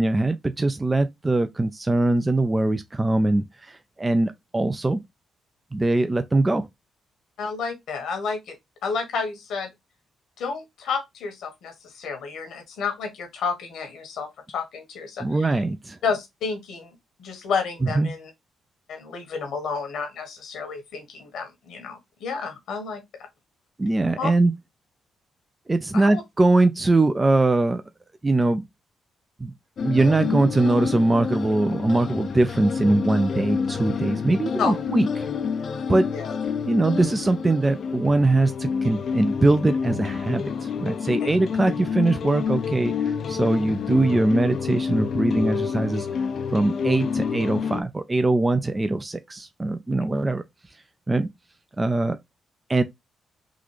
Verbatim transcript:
your head, but just let the concerns and the worries come, and and also they let them go. I like that. I like it. I like how you said, don't talk to yourself necessarily. You're, it's not like you're talking at yourself or talking to yourself. Right. Just thinking, just letting them Mhm. in and leaving them alone, not necessarily thinking them, you know. Yeah, I like that. Yeah, Well, and it's I not will, going to uh you know you're not going to notice a marketable a marketable difference in one day, two days, maybe even a no, week. But yeah, you know, this is something that one has to con- and build it as a habit, right? Say eight o'clock you finish work, okay, so you do your meditation or breathing exercises from eight to eight o five or eight o one to eight o six, or you know, whatever, right? Uh, and